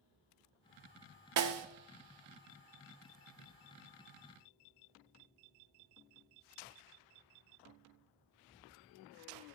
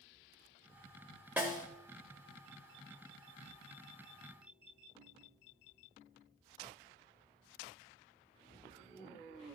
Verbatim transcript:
(no speech)